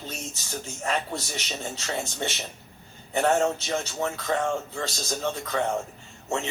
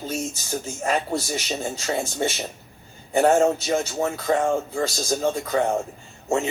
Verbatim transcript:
leads to the acquisition and transmission. And I don't judge one crowd versus another crowd.